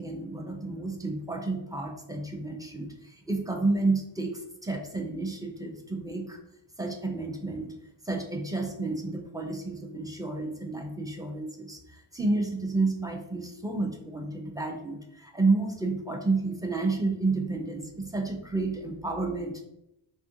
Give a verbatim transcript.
And one of the most important parts that you mentioned, if government takes steps and initiatives to make such amendment, such adjustments in the policies of insurance and life insurances, senior citizens might feel so much wanted, valued, and most importantly, financial independence is such a great empowerment